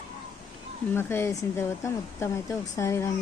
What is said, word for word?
నిమ్మకాయ వేసిన తర్వాత మొత్తం అయితే ఒకసారి ఇలా